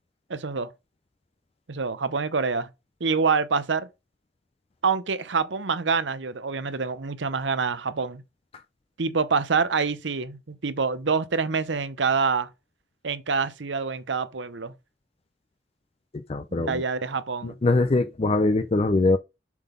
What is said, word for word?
Esos dos. Eso, Japón y Corea. Igual pasar. Aunque Japón más ganas, yo obviamente tengo muchas más ganas a Japón. Tipo pasar ahí sí, tipo dos, tres meses en cada, en cada ciudad o en cada pueblo Sí, chamo, de pero allá de no, Japón. no sé si vos habéis visto los videos